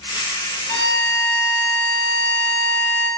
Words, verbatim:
(no speech)